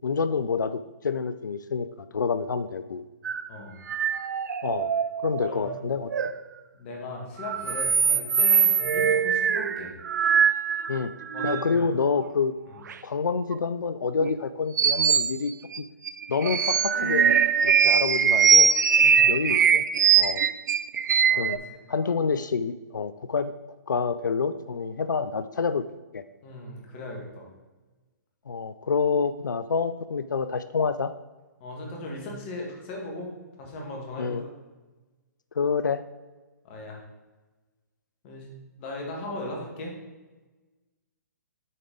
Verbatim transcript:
운전도 뭐 나도 국제면허증 있으니까 돌아가면서 하면 되고. 어. 어, 그럼 될 것 같은데? 어때? 내가 시간표를 한번 엑셀로 한번 정리를 조금씩 해볼게. 응. 야, 그리고 너 그 관광지도 한번 어디 어디 갈 건지 한번 미리 조금 너무 빡빡하게 이렇게 알아보지 말고 음. 여유 있게 어, 좀 아, 한두 군데씩 어, 국가, 국가별로 정리해봐. 나도 찾아볼게. 음, 그래야겠다. 어, 그러고 나서 조금 이따가 다시 통화하자. 어, 일단 좀 리서치 해보고 다시 한번 전화해보자. 응, 그래. 아야. 나 일단 하고 연락할게.